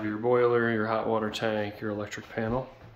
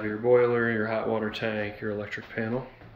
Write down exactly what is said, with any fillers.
your boiler, your hot water tank, your electric panel.